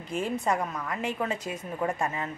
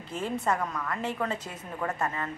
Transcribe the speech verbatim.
game సగం మా అన్నయ్య కూడా చేసింది కూడా తనే